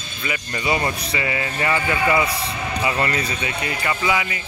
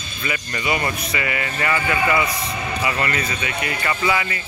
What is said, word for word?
Βλέπουμε εδώ με τους ε, Neanderthals αγωνίζεται και η Καπλάνη.